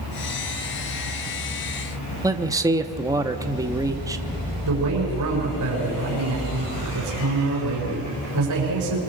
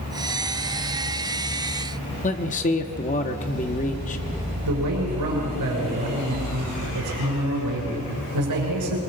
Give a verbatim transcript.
Let me see if the water can be reached. The wave rode better, it's on our way as they hastened